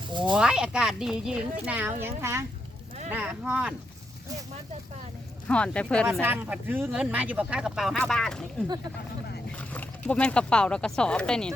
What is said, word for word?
โอ้ยอากาศดียิงสิหนาวยังคะหน้าฮ้อนฮ้อนแต่เพิ่นสร้างผัดซื้อเงินมาอยู่บ่ค่ากระเป๋าห้าบาทนี่บ่แม่นกระเป๋าเรากระสอบได้นี่